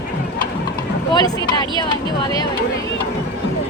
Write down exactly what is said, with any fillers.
போலீஸ்கிட்ட அடியை வாங்கி உதைய வந்து